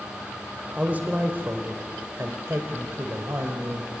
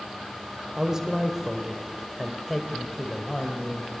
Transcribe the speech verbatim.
I was blindfolded and taken to the lying room